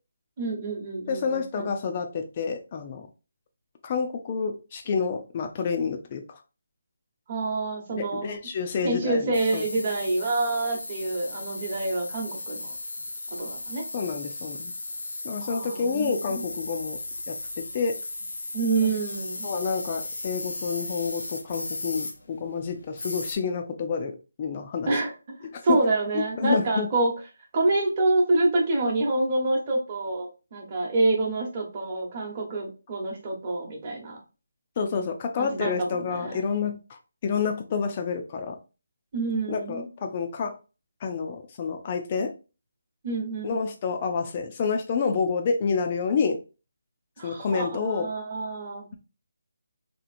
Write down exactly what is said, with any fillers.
うんうんうんうんで、その人が育てて、あの、韓国式の、まあ、トレーニングというか、ああ、それの、練習生時代の。練習生時代はっていう、あの時代は韓国のことだったね。そうなんです、そうなんです。だからその時に韓国語もやってて、うん。なんか英語と日本語と韓国語が混じったすごい不思議な言葉でみんな話して。そうだよね。なんかこう、コメントをする時も日本語の人と、なんか英語の人と、韓国語の人と、みたいな。そうそうそう、関わってる人がいろんな、いろんな言葉喋るから、うん、なんか多分か、あの、その相手の人合わせ、うんうん、その人の母語でになるように、そのコメントを